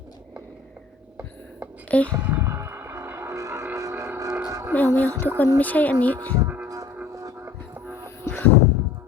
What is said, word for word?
เอ๊ะไม่เอาไม่เอาทุกคนไม่ใช่อันนี้